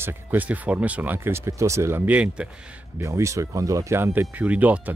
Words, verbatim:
che queste forme sono anche rispettose dell'ambiente. Abbiamo visto che quando la pianta è più ridotta